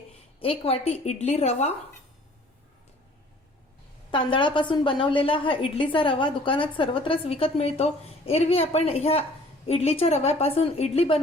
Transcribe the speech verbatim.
एक वाटी इडली रवा, तांदळापासून बनवलेला हा इडलीचा रवा दुकानात सर्वत्रच विकत मिळतो. एरवी आपण ह्या इडलीच्या रव्यापासून इडली बनव